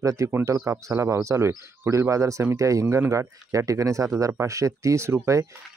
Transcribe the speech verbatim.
प्रति क्विंटल कापसाला भाव चालू आहे। पुढील बाजार समिती आहे हिंगणघाट, या ठिकाणी सात हजार पाचशे तीस रुपये